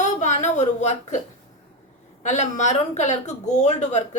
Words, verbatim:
ஒரு ஒர்க் நல்ல மரூன் கலருக்கு கோல்டு ஒர்க்